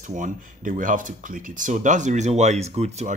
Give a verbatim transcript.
one, they will have to click it. So that's the reason why it's good to